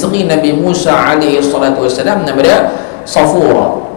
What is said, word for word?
Isteri Nabi Musa alaihi salatu wassalam nama dia Safura.